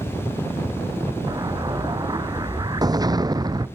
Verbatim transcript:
(no speech)